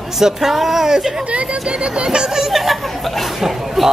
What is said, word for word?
Surprise!